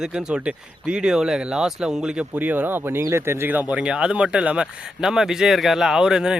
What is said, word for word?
இதுக்குன்னு சொல்லிட்டு வீடியோவில் லாஸ்ட்டில் உங்களுக்கே புரிய வரும். அப்போ நீங்களே தெரிஞ்சுக்க தான் போகிறீங்க. அது மட்டும் இல்லாமல் நம்ம விஜய் இருக்கார்ல, அவர் வந்து